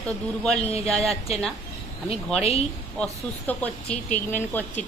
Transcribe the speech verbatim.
তো দুর্বল নিয়ে যাওয়া যাচ্ছে না, আমি ঘরেই অসুস্থ করছি, ট্রিটমেন্ট করছি